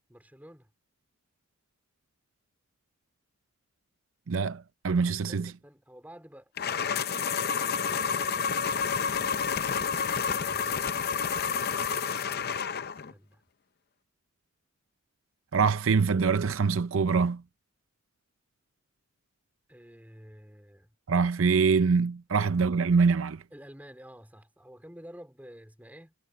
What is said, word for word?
برشلونة. لا، قبل مانشستر استنى سيتي. استنى، هو بعد بقى. استنى. راح فين في الدوريات الخمس الكبرى؟ إيه... راح فين؟ راح الدوري الألماني يا معلم. الألماني، اه صح صح، هو كان بيدرب آه، اسمها ايه؟